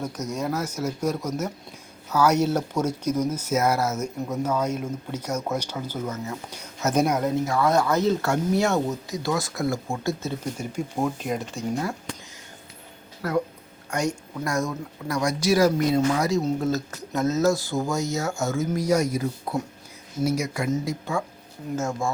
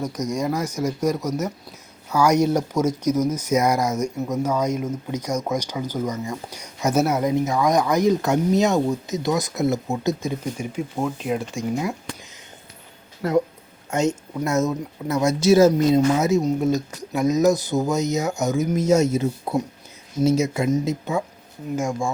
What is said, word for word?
இருக்குது. ஏன்னா சில பேருக்கு வந்து ஆயிலில் பொரிச்சு இது வந்து சேராது, எனக்கு வந்து ஆயில் வந்து பிடிக்காது, கொலஸ்ட்ரால்னு சொல்லுவாங்க. அதனால் நீங்கள் ஆ ஆயில் கம்மியாக ஊற்றி தோசைக்கல்லில் போட்டு திருப்பி திருப்பி போட்டு எடுத்திங்கன்னா ஐ அது ஒன்று வஜ்ஜிர மீன் மாதிரி உங்களுக்கு நல்ல சுவையாக அருமையாக இருக்கும். நீங்கள் கண்டிப்பாக இந்த வா